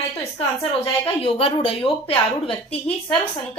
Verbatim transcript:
तो इसका आंसर हो जाएगा योगारूढ़। योग पे आरूढ़ व्यक्ति ही सर्व संकट